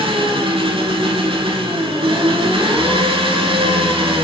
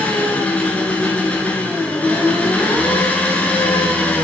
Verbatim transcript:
(no speech)